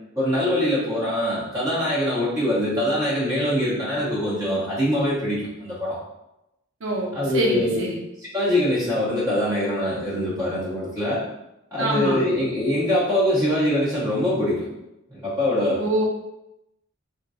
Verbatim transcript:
ஒரு நல்வழியில போறான். கதாநாயகன ஒட்டி வருது. கதாநாயகன் மேலோங்கி இருக்கான்னா, எனக்கு கொஞ்சம் அதிகமாவே பிடிக்கும் அந்த படம். ஓ! அது சரிங்க, சரி. சிவாஜி கணேசன் அவர் வந்து கதாநாயகனா இருந்திருப்பாரு அந்த படத்துல. அது ஆமா. எ எங்க அப்பாவுக்கும் சிவாஜி கணேசன் ரொம்ப பிடிக்கும். எங்க அப்பாவோட ஓ!